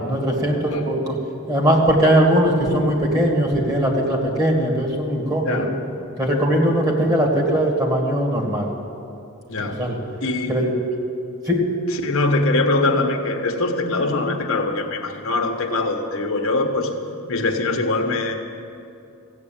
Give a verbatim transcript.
No trescientos, además porque hay algunos que son muy pequeños y tienen la tecla pequeña, entonces son incómodos. Yeah. Te recomiendo uno que tenga la tecla de tamaño normal. Ya. O sea, y sí. Sí, no, te quería preguntar también que estos teclados normalmente, claro, porque me imagino ahora un teclado donde vivo yo, pues mis vecinos igual me,